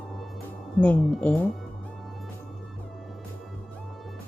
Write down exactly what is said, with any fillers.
หนึ่ง เอฟ